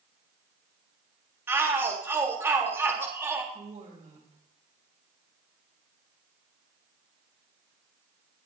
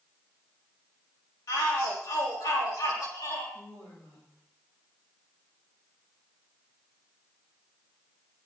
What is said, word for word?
Ow, ow, ow, ow, ow.